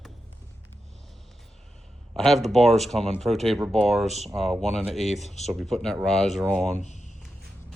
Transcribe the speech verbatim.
I have the bars coming, Pro Taper bars, uh, one and an eighth. So I'll be putting that riser on.